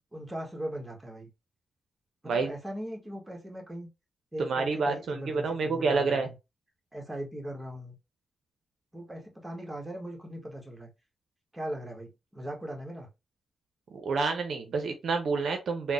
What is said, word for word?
उनचास रुपए बन जाता है भाई। मतलब भाई ऐसा नहीं है कि वो पैसे मैं कहीं सेव तुम्हारी करके बात कहीं सुन के बताऊं इमरजेंसी मेरे को फंड में क्या लग डाल रहा रहा हूँ, है। एस आई पी कर रहा हूँ। वो पैसे पता नहीं कहाँ जा रहे हैं, मुझे खुद नहीं पता चल रहा है। क्या लग रहा है भाई, मजाक उड़ाना है मेरा? उड़ान नहीं, बस इतना बोलना है तुम